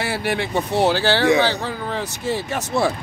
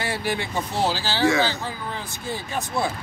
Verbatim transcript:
pandemic before. They got everybody yeah. running around scared. Guess what?